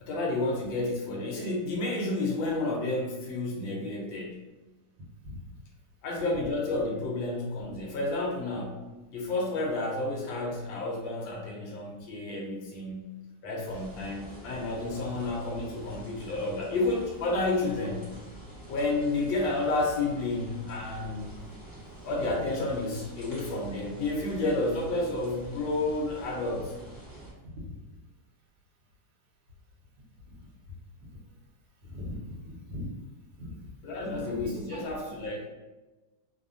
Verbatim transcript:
whatever they want to get it for them. You see, the, the main issue is when one of them feels neglected. That's where majority of the problems comes in. For example, now the first wife that has always had her husband's attention, care, everything right from time. Now imagine someone now coming to compete with all of that. Even other children, when they get another sibling and all the attention is away from them, they feel jealous, talkless of grown adults. But that's not a waste. You just have to like